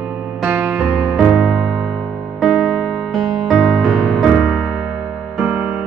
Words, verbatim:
(no speech)